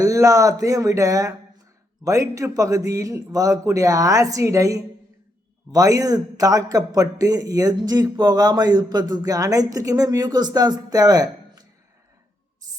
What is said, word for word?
எல்லாத்தையும் விட வயிற்று பகுதியில் வரக்கூடிய ஆசிடை வயிறு தாக்கப்பட்டு எஞ்சி போகாமல் இருப்பதற்கு அனைத்துக்குமே மியூக்கஸ் தான் தேவை.